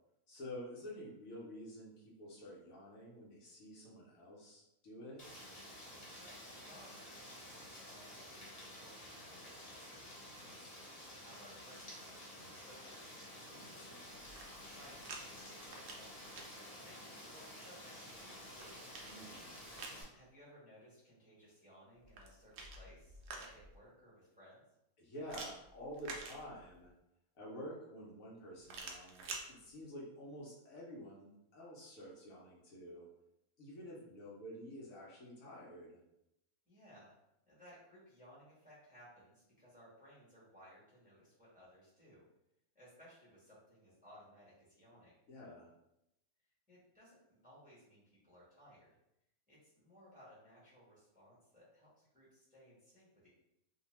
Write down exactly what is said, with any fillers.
So, is there any real reason people start yawning when they see someone else do it? Hmm. Have you ever noticed contagious yawning in a certain place, like at work or with friends? Yeah, all the time. At work, when one person yawns, it seems like almost everyone else starts yawning too, even if nobody is actually tired. Yeah, that group yawning effect happens because our brains are wired to notice what others do, especially with something as automatic as yawning. Yeah. It doesn't always mean people are tired. It's more about a natural response that helps groups stay in sync with each.